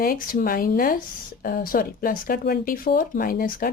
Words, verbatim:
next minus sorry plus का twenty four, minus का